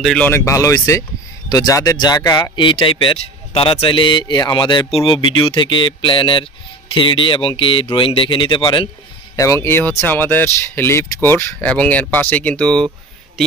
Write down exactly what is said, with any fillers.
আলহামদুলিল্লাহ অনেক ভালো হয়েছে। তো যাদের জায়গা এই টাইপের তারা চাইলে আমাদের পূর্ব ভিডিও থেকে প্ল্যানের থ্রি ডি এবং কি ড্রয়িং দেখে নিতে পারেন। এবং এই হচ্ছে আমাদের লিফট কোর্স এবং এর পাশে কিন্তু